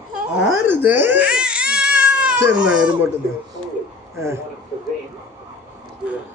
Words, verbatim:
ஆறுது சரிண்ணா இது மட்டும்தான் ஆ